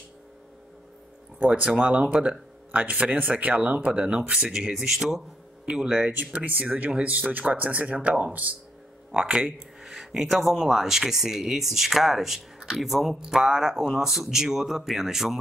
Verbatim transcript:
Pode ser uma lâmpada. A diferença é que a lâmpada não precisa de resistor e o L E D precisa de um resistor de quatrocentos e setenta ohms. Ok? Então vamos lá, esquecer esses caras e vamos para o nosso diodo apenas. Vamos